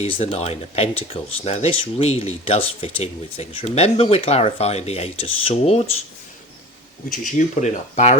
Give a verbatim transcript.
is the Nine of Pentacles. Now this really does fit in with things. Remember, we're clarifying the Eight of Swords, which is you putting up barriers.